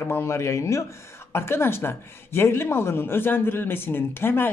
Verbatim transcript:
argümanlar yayınlıyor. Arkadaşlar yerli malının özendirilmesinin temel